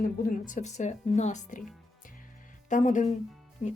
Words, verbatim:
не буде на це все настрій. Там один, ні,